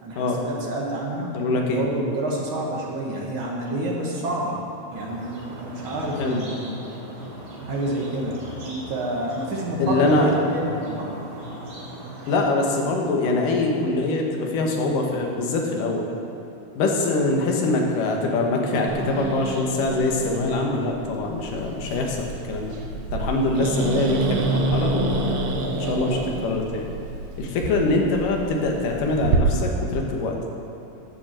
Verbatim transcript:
أنا حاسس إن آه. أنا اتسألت عنها، قالوا لك إيه؟ وبرضه الدراسة صعبة شوية، هي عملية بس صعبة، يعني مش عارف حلو. حاجة زي كده، أنت ما فيش اللي مقارنة بينها أنا وبينها طبعًا. لأ، بس برضه يعني أي كلية بتبقى فيها صعوبة في بالذات في الأول، بس من حيث إنك هتبقى مكفي على الكتاب أربعة وعشرين ساعة زي الثانوية العامة، لأ طبعًا مش ه مش هيحصل الكلام ده، أنت الحمد لله الثانوية دي كانت مرحلة وإن شاء الله مش هتتكرر تاني. الفكرة إن أنت بقى بتبدأ تعتمد على نفسك وترتب وقتك.